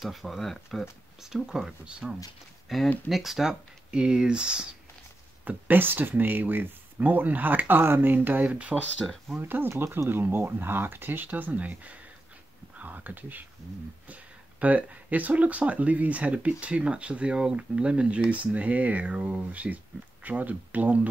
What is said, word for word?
stuff like that, but still quite a good song. And next up is The Best of Me with Morten Hark. Oh, I mean David Foster. Well, it does look a little Morten Harketish, doesn't he? Harketish. Mm. But it sort of looks like Livy's had a bit too much of the old lemon juice in the hair, or she's tried to blonde